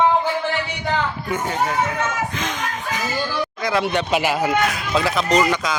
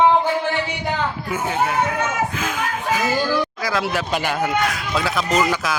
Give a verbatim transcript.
Ramdam pala pag nakabu naka